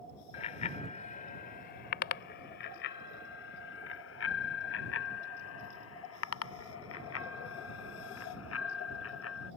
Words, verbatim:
(no speech)